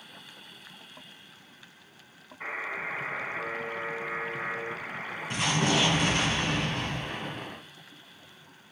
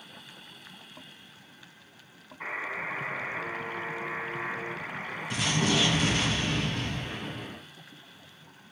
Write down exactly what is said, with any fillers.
(no speech)